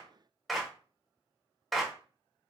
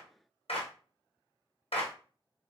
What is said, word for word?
(no speech)